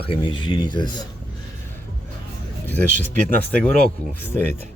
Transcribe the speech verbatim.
Jeździli, to jest, to jeszcze z piętnastego roku, wstyd.